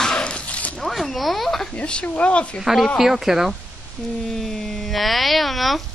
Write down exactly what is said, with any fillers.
No, I won't. Yes, you will if you fall. How do you feel, kiddo? Mm, I don't know.